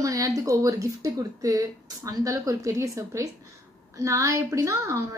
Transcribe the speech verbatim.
மணி நேரத்துக்கு ஒவ்வொரு கிஃப்ட் கொடுத்து அந்த அளவுக்கு ஒரு பெரிய சர்ப்ரைஸ். நான் எப்படின்னா